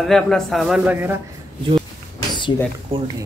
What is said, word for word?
अपना सामान वगैरह जो सी दैट कोल्ड ड्रिंक।